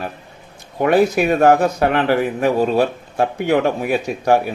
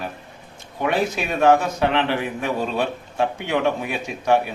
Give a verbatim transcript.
கொலை செய்ததாக சரணடைந்த ஒருவர் தப்பியோட முயற்சித்தார்.